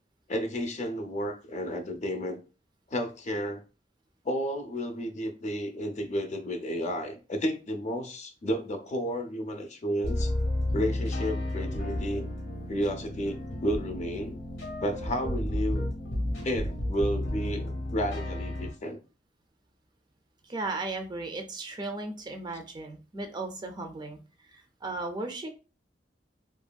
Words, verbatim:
Education, work, and entertainment, healthcare, all will be deeply integrated with A I. I I think the most, the, the core human experience, relationship, creativity, curiosity will remain, but how we live it will be radically different. Yeah, I agree. It's thrilling to imagine, but also humbling. Uh, worship